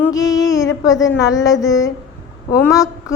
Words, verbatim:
இங்கேயே இருப்பது நல்லது. உமக்கு